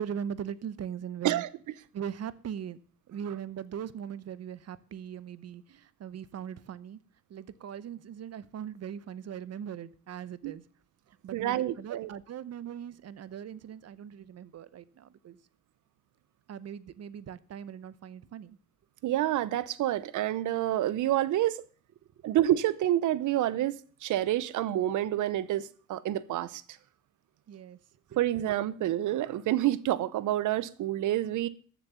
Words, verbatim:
We remember the little things and when we were happy. We remember those moments where we were happy, or maybe uh, we found it funny. Like the college incident, I found it very funny, so I remember it as it is. But maybe Right, other right. other memories and other incidents, I don't really remember right now because uh, maybe th- maybe that time I did not find it funny. Yeah, that's what. And uh, we always, don't you think that we always cherish a moment when it is uh, in the past? Yes. For example, when we talk about our school days, we